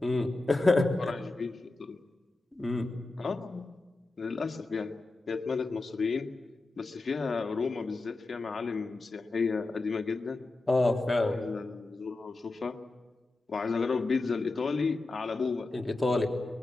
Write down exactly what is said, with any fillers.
إمم. فرع كبير في إيطاليا. إمم. آه، للأسف يعني، هي اتملت مصريين، بس فيها روما بالذات فيها معالم سياحية قديمة جدًا، آه فعلًا. عايز أزورها وأشوفها، وعايز أجرّب البيتزا الإيطالي على أبوه بقى. الإيطالي.